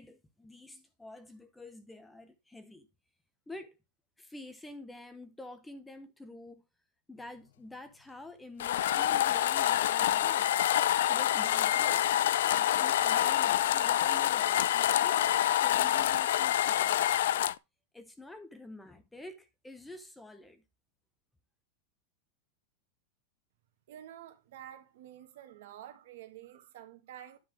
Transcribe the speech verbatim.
these thoughts because they are heavy. But facing them, talking them through, that that's how emotional healing really works. Brick by brick, and awareness, awareness, right, changes us inside. It's not dramatic, it's just solid. You know, that means a lot, really. Sometimes